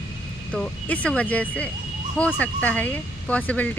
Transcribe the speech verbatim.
तो इस वजह से हो सकता है ये पॉसिबिलिटी